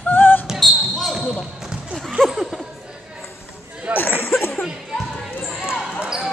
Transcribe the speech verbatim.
Vurma.